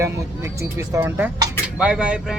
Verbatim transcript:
మీకు చూపిస్తూ ఉంటా. Bye bye friends.